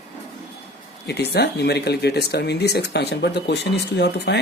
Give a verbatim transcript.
It is the numerically greatest term in this expansion, but the question is to you have to find